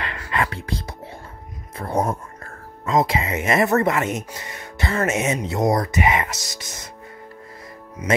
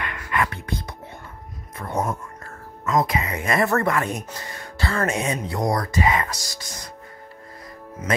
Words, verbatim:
happy people for longer. Okay, everybody, turn in your tests.